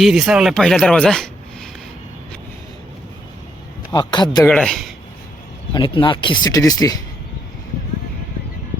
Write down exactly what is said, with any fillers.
हे दिसायला लागला पहिला दरवाजा, अख्खा दगड आहे आणि इथनं अख्खी सिटी दिसते.